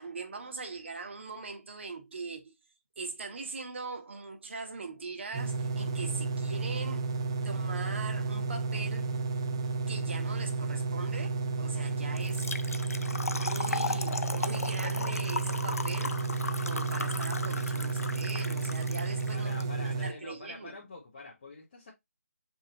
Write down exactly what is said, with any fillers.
también vamos a llegar a un momento en que están diciendo muchas mentiras, en que se quieren tomar un papel que ya no les corresponde, o sea, ya es muy, muy grande ese papel como para estar aprovechándose de él, o sea, ya después no Para, nos vamos a para, estar no, para, para creyendo. un poco, para, porque le estás